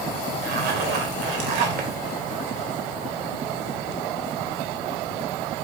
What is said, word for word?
(no speech)